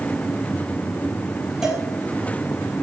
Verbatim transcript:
(no speech)